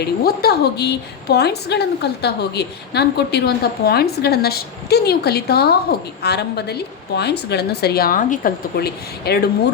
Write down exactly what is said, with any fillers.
ಹೇಳಿ ಓದ್ತಾ ಹೋಗಿ, ಪಾಯಿಂಟ್ಸ್ಗಳನ್ನು ಕಲಿತಾ ಹೋಗಿ. ನಾನು ಕೊಟ್ಟಿರುವಂಥ ಪಾಯಿಂಟ್ಸ್ಗಳನ್ನಷ್ಟೇ ನೀವು ಕಲಿತಾ ಹೋಗಿ. ಆರಂಭದಲ್ಲಿ ಪಾಯಿಂಟ್ಸ್ಗಳನ್ನು ಸರಿಯಾಗಿ ಕಲಿತುಕೊಳ್ಳಿ. ಎರಡು ಮೂರು